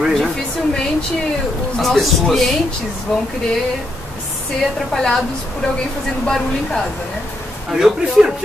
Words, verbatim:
Dificilmente os As nossos pessoas... clientes vão querer ser atrapalhados por alguém fazendo barulho em casa, né? Eu então... prefiro.